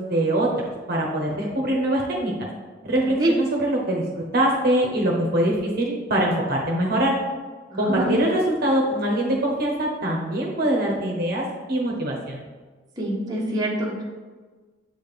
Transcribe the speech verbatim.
de otros para poder descubrir nuevas técnicas. Reflexiona sobre lo que disfrutaste y lo que fue difícil para enfocarte en mejorar. Ah, Compartir el resultado con alguien de confianza también puede darte ideas y motivación. sí, es cierto.